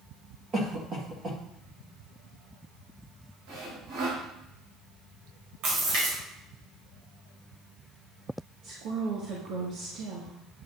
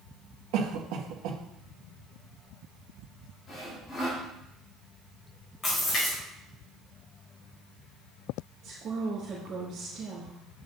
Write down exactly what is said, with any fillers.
Squirrels have grown still.